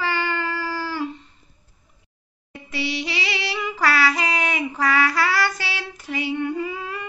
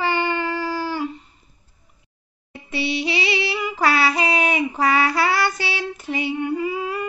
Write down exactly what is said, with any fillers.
ตีหิงควาแห้งควาหาเส้นทลิง